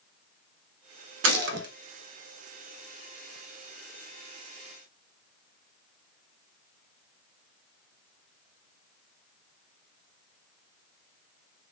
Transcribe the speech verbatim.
(no speech)